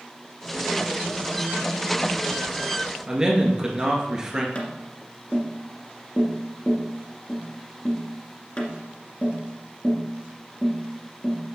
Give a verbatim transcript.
Lenin could not refrain.